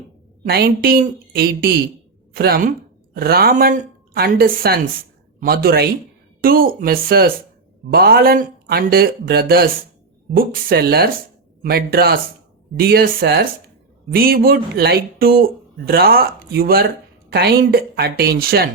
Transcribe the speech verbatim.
nineteen eighty from Raman and Sons, Madurai to Messrs Balan and Brothers, Booksellers, Madras. Dear sirs, we would like to draw your kind attention